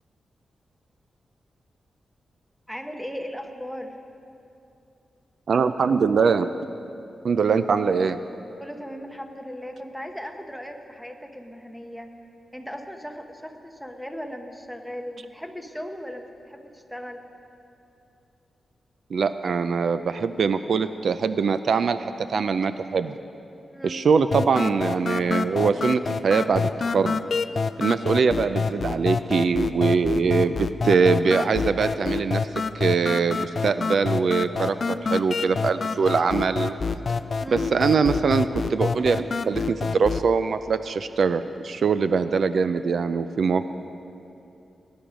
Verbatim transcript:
عامل ايه ايه الاخبار؟ انا الحمد لله. الحمد لله، انت عامله ايه؟ كله تمام الحمد لله. كنت عايزة اخد رأيك في حياتك المهنية. انت اصلا شخ... شخص شغال ولا مش شغال؟ بتحب الشغل ولا مش بتحب تشتغل؟ لا، انا بحب مقوله حب ما تعمل حتى تعمل ما تحب. مم. الشغل طبعا يعني هو سنه الحياه بعد التخرج. المسؤوليه بقى بتزيد عليكي وبت ب- عايزه بقى تعملي لنفسك آه، مستقبل وكاركتر حلو كده في قلب سوق العمل. بس مم. انا مثلا كنت بقول يا ريت خلتني في الدراسه وما طلعتش اشتغل. الشغل بهدله جامد يعني، وفي مواقف